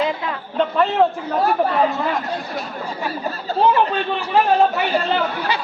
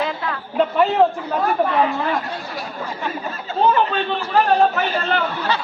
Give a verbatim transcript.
இந்த பையன் வச்சுக்க நட்சத்திரம் பூனை போய் கூட நல்லா பை நல்லா